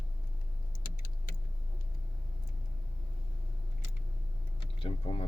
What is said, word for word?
Tempo